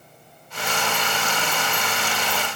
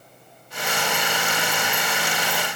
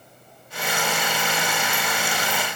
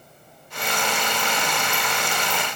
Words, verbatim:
(no speech)